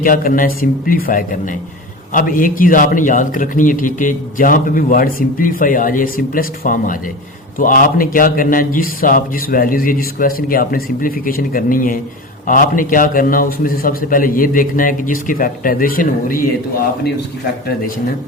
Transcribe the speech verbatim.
क्या करना है, सिंप्लीफाई करना है। अब एक चीज आपने याद रखनी है, ठीक है, जहां पे भी वर्ड सिंप्लीफाई आ जाए, सिंपलेस्ट फॉर्म आ जाए, तो आपने क्या करना है, जिस आप जिस वैल्यूज या जिस क्वेश्चन की आपने सिंप्लीफिकेशन करनी है, आपने क्या करना, उसमें से सबसे पहले ये देखना है कि जिसकी फैक्टराइजेशन हो रही है तो आपने उसकी फैक्टराइजेशन